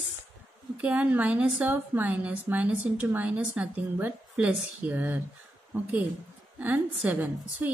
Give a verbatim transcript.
Okay, and minus of minus, minus into minus nothing but plus here. Okay, and seven. So